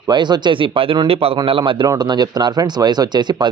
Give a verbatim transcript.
వయసు వచ్చేసి పది నుండి పదకొండు నెలల మధ్యలో ఉంటుందని చెప్తున్నారు ఫ్రెండ్స్. వయసు వచ్చేసి పది